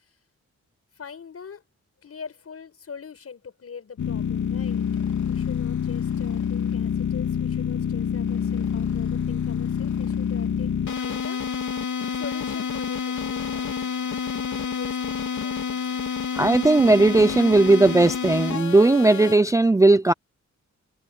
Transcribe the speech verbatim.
Find the clearful solution to clear the problem, right? We should not just uh, think as it is. We should not stress ourselves or overthink ourselves. We should uh, take find the solution for the particular problem and just take it forward. I think meditation will be the best thing. Doing meditation will